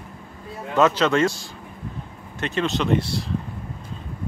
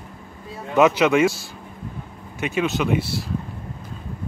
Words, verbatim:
Datça'dayız. Tekin Usta'dayız.